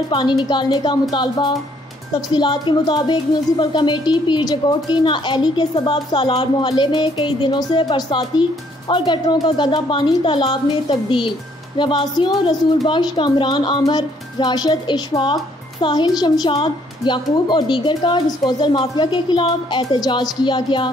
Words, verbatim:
पानी निकालने का मुतालबा। तफसीलात के मुताबिक म्यूनसिपल कमेटी पीर जकोट की नाअहली के सबब सालार मोहल्ले में कई दिनों से बरसाती और गटरों का गंदा पानी तालाब में तब्दील। रवासियों रसूल बख्श, कामरान आमर, राशिद, इशफाक, साहिल, शमशाद, याकूब और दीगर का डिस्पोजल माफिया के खिलाफ एहतजाज किया गया।